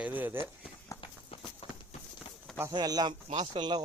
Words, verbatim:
இது இது பசங்க எல்லாம் மாஸ்டர்லாம்